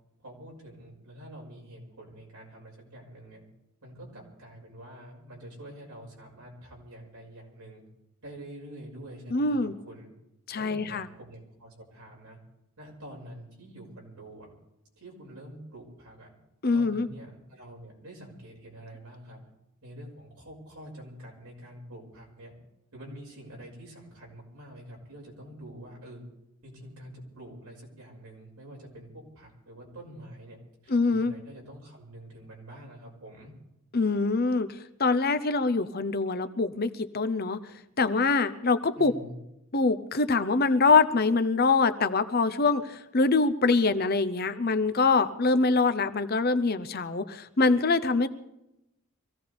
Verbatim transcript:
พอพูดถึงแล้วถ้าเรามีเหตุผลในการทำอะไรสักอย่างหนึ่งเนี่ยมันก็กลับกลายเป็นว่ามันจะช่วยให้เราสามารถทำอย่างใดอย่างหนึ่งได้เรื่อยๆด้วยใช่อืไหมคมรับคุณใช่แล้วอย่างเงี้ยค่ะผมอยากขอสอบถามนะณตอนนั้นที่อยู่คอนโดอะที่คุณเริ่มปลูกผักอะตอนอือฮึนั้นเนี่ยเราเนี่ยได้สังเกตเห็นอะไรบ้างครับในเรื่องของข้อข้อจำกัดในการปลูกผักเนี่ยหรือมันมีสิ่งอะไรที่สำคัญมากๆไหมครับที่เราจะต้องดูว่าเออ จริงๆการจะปลูกอะไรสักอย่างหนึ่งไม่ว่าจะเป็นพวกผักหรือว่าต้นไม้เนี่ยอือฮึ มีอะไรที่จะต้องคำนึงถึงมันบ้างอะครับผมอืมตอนแรกที่เราอยู่คอนโดอะเราปลูกไม่กี่ต้นเนาะแต่ว่าเราก็ปลูกอืมปลูกคือถามว่ามันรอดไหมมันรอดแต่ว่าพอช่วงฤดูเปลี่ยนอะไรอย่างเงี้ยมันก็เริ่มไม่รอดแล้วมันก็เริ่มเหี่ยวเฉามันก็เลยทำให้